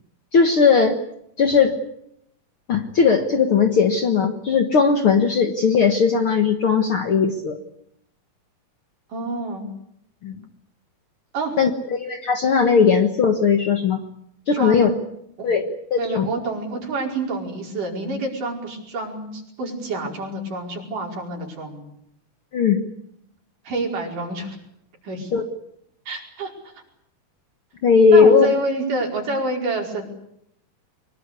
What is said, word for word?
就是就是啊，这个这个怎么解释呢？就是装纯，就是其实也是相当于是装傻的意思。哦嗯，但哦，是因为它身上那个颜色，所以说什么，就可能有啊，对在对对，这种我懂你，我突然听懂你意思了。你那个妆不是妆，不是假装的妆，是化妆那个妆，嗯，黑白妆成可以。就可以，那我再如果问一个，我再问一个深